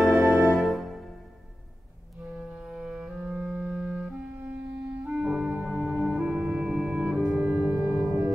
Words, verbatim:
(no speech)